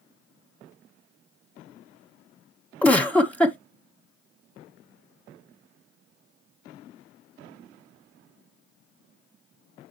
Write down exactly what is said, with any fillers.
(no speech)